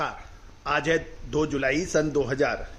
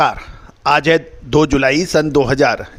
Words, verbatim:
आज है दो जुलाई सन दो हज़ार